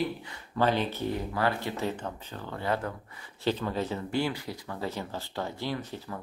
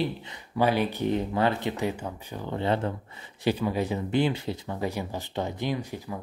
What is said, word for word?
маленькие маркеты, там все рядом. Сеть магазин БИМ, сеть магазин А сто один, сеть магазин